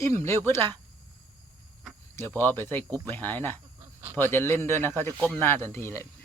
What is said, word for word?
อิ่มเร็วปึ๊ดละเดี๋ยวพ่อไปใส่กุ๊บไว้หายนะพอจะเล่นด้วยนะเขาจะก้มหน้าทันทีเลย